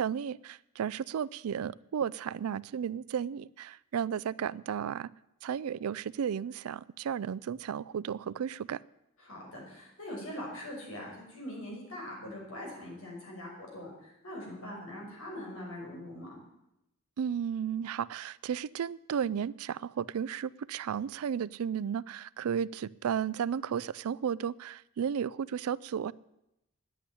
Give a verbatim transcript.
奖励展示作品或采纳居民的建议，让大家感到啊参与有实际的影响，这样能增强互动和归属感。嗯，好。其实针对年长或平时不常参与的居民呢，可以举办家门口小型活动、邻里互助小组，